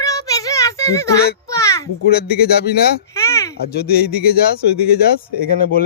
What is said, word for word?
পুকুরের দিকে যাবি না, আর যদি এই দিকে যাস ওই দিকে যাস এখানে বলে